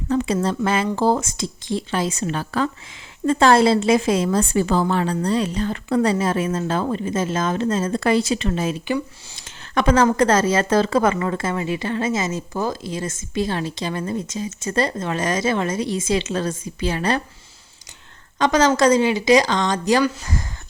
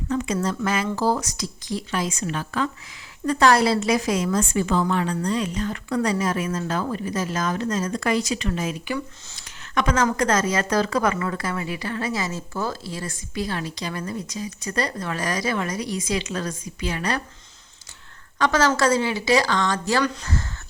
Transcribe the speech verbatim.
നമുക്കിന്ന് mango sticky rice ഉണ്ടാക്കാം. ഇത് തായ്ലൻഡിലെ ഫേമസ് വിഭവമാണെന്ന് എല്ലാവർക്കും തന്നെ അറിയുന്നുണ്ടാവും. ഒരുവിധം എല്ലാവരും തന്നെ ഇത് കഴിച്ചിട്ടുണ്ടായിരിക്കും. അപ്പോൾ നമുക്കിത് അറിയാത്തവർക്ക് പറഞ്ഞു കൊടുക്കാൻ വേണ്ടിയിട്ടാണ് ഞാനിപ്പോൾ ഈ റെസിപ്പി കാണിക്കാമെന്ന് വിചാരിച്ചത്. ഇത് വളരെ വളരെ ഈസി ആയിട്ടുള്ള റെസിപ്പിയാണ്. അപ്പോൾ നമുക്കതിന് വേണ്ടിയിട്ട് ആദ്യം